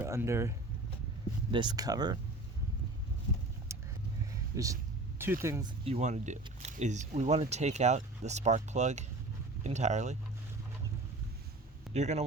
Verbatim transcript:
under this cover. There's two things you want to do. Is we want to take out the spark plug entirely. You're going to